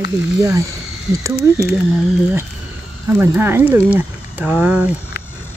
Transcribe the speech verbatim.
Bị rồi, bị thúi gì vậy mọi người. Mình hái luôn nha. Trời ơi,